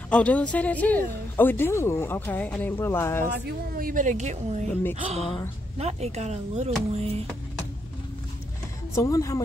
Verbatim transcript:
Oh, does it say that too? Yeah. Oh, it do? Okay, I didn't realize. Oh, if you want one, you better get one. The mixed bar. Not they got a little one. So I wonder how much